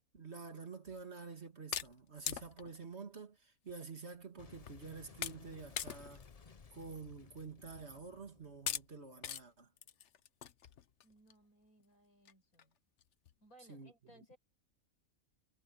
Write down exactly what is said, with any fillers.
La verdad no te van a dar ese préstamo, así sea por ese monto y así sea que porque tú ya eres cliente de acá con cuenta de ahorros, no, no te lo van a dar. No me diga eso. Bueno, Sí, mi cielo. entonces